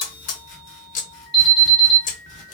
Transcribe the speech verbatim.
(no speech)